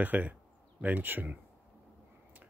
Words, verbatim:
Menschen.